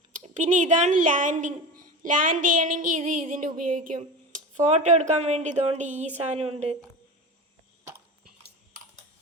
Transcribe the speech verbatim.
പിന്നെ ഇതാണ് landing. Land ചെയ്യണമെങ്കിൽ ഇത് ഇതിൻ്റെ ഉപയോഗിക്കും. ഫോട്ടോ എടുക്കാൻ വേണ്ടി ഇതുകൊണ്ട് ഈ സാധനമുണ്ട്.